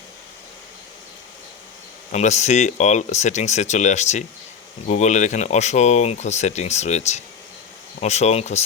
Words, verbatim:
আমরা C all সেটিংসে চলে আসছি। গুগলের এখানে অসংখ্য সেটিংস রয়েছে, অসংখ্য